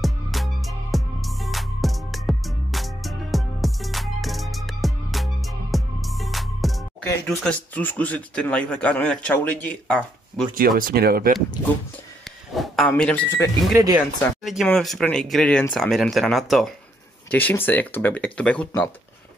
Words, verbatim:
OK, jdu zkusit, zkusit ten lifehack, ano, jinak čau lidi a budu chtít, aby se mě dal odběr. A my jdeme si připravit ingredience. Lidi máme připravené ingredience a my jdeme teda na to. Těším se, jak to bude, jak to bude chutnat.